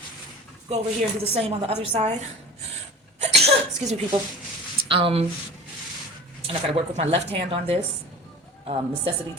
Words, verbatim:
Go over here and do the same on the other side. Excuse me, people. Um, and I gotta work with my left hand on this. Um, necessity